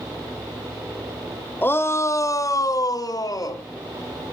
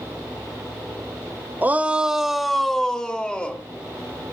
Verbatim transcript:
Oh!